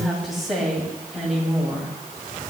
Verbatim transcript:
have to say anymore.